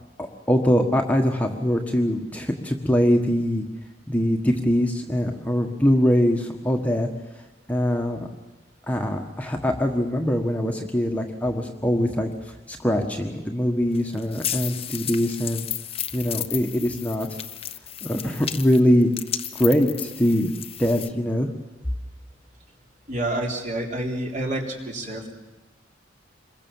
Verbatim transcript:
although I, I don't have where to, to, to play the the D V Ds uh, or Blu-rays, all that. Uh, uh, I, I remember when I was a kid, like I was always like scratching the movies uh, and D V Ds, and you know it, it is not uh, really great to do that, you know. Yeah, I see. I, I, I like to preserve